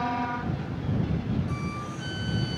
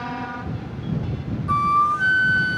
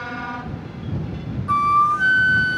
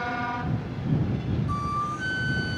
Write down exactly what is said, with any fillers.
(no speech)